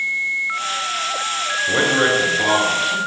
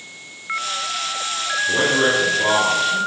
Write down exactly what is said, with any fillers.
When ready, bomb.